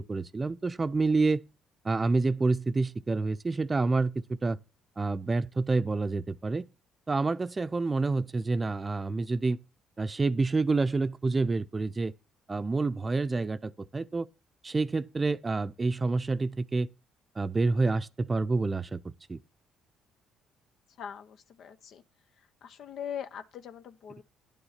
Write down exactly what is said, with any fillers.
করেছিলাম। তো সব মিলিয়ে আ আমি যে পরিস্থিতির শিকার হয়েছি সেটা আমার কিছুটা আ ব্যর্থতাই বলা যেতে পারে। তো আমার কাছে এখন মনে হচ্ছে যে না আ আমি যদি আ সেই বিষয়গুলো আসলে খুঁজে বের করি যে আ মূল ভয়ের জায়গাটা কোথায়? তো সেই ক্ষেত্রে আ এই সমস্যাটি থেকে আ বের হয়ে আসতে পারবো বলে আশা করছি। আচ্ছা বুঝতে পেরেছি। আসলে আপনি যেমনটা বল